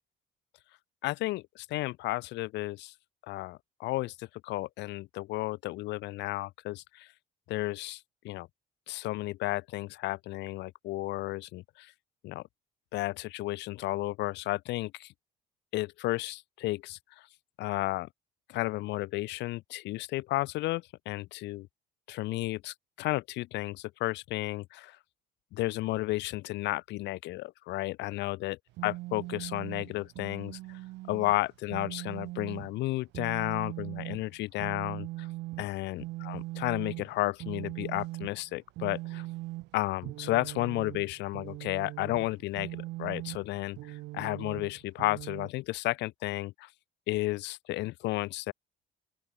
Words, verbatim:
I think staying positive is uh, always difficult in the world that we live in now because there's, you know, so many bad things happening, like wars and, you know, bad situations all over. So I think it first takes uh, kind of a motivation to stay positive and to, for me, it's kind of two things. The first being there's a motivation to not be negative, right? I know that if I focus on negative things a lot, then I'm just gonna bring my mood down, bring my energy down, and um, kind of make it hard for me to be optimistic. But um, so that's one motivation. I'm like, okay, I, I don't want to be negative, right? So then I have motivation to be positive. I think the second thing is the influence